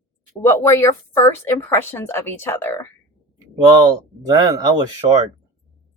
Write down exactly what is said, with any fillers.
what were your first impressions of each other? Well, then I was short.